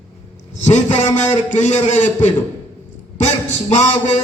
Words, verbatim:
సీతారామయ్య గారు క్లియర్గా చెప్పిండు. పెట్స్ బాగు